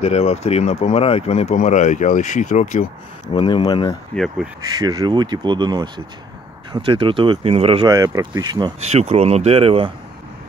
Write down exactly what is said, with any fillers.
Дерева все рівно помирають, вони помирають, але шість років вони в мене якось ще живуть і плодоносять. Оцей трутовик, він вражає практично всю крону дерева.